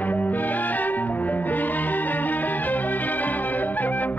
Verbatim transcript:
(no speech)